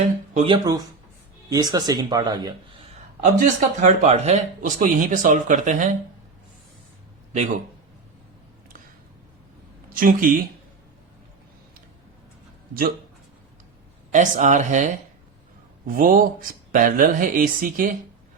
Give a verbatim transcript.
हो गया प्रूफ, ये इसका सेकंड पार्ट आ गया। अब जो इसका थर्ड पार्ट है उसको यहीं पे सॉल्व करते हैं। देखो, चूंकि जो एस आर है वो पैरेलल है एसी के